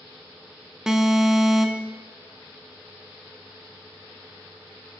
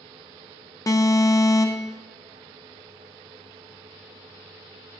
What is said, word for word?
(no speech)